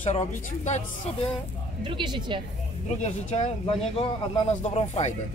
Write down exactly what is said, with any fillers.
przerobić i dać sobie drugie życie. Drugie życie dla niego, a dla nas dobrą frajdę.